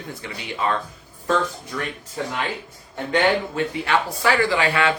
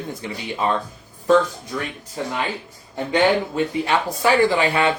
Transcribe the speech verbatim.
It's going to be our first drink tonight. And then with the apple cider that I have,